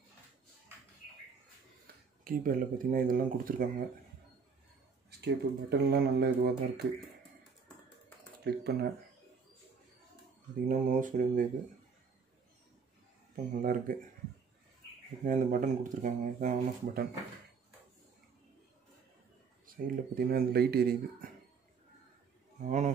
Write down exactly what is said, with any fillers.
கீபேடில் பார்த்திங்கன்னா இதெல்லாம் கொடுத்துருக்காங்க. எஸ்கேப்பு பட்டன்லாம் நல்ல இதுவாக தான் இருக்குது. கிளிக் பண்ண பார்த்திங்கன்னா மவுஸ் வந்து இது இப்போ நல்லாயிருக்கு. பார்த்திங்கன்னா இந்த பட்டன் கொடுத்துருக்காங்க, இதுதான் ஆன் ஆஃப் பட்டன். சைடில் பார்த்திங்கன்னா இந்த லைட் எரியுது. On off